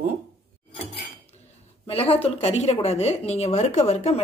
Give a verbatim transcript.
மிளகாத்தூள் கரிகிற கூடாது. நீங்க வறுக்க வறுக்க